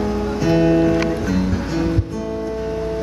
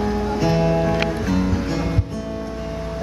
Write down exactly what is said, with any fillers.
(no speech)